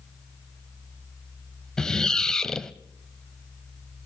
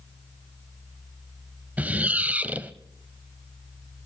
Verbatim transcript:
(no speech)